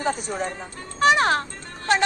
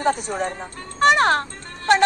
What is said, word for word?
കത്തിച്ചു വിടായിരുന്ന ആണോ?